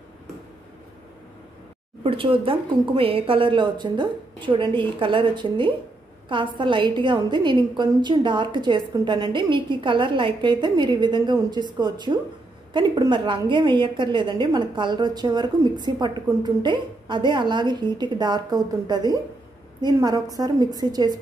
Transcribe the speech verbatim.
ఇప్పుడు చూద్దాం కుంకుమ ఏ కలర్లో వచ్చిందో. చూడండి ఈ కలర్ వచ్చింది, కాస్త లైట్గా ఉంది. నేను ఇంకొంచెం డార్క్ చేసుకుంటానండి. మీకు ఈ కలర్ లైక్ అయితే మీరు ఈ విధంగా ఉంచేసుకోవచ్చు. కానీ ఇప్పుడు మరి రంగేం వేయక్కర్లేదండి, మనకు కలర్ వచ్చే వరకు మిక్సీ పట్టుకుంటుంటే అదే అలాగే హీట్కి డార్క్ అవుతుంటుంది. నేను మరొకసారి మిక్సీ చేసి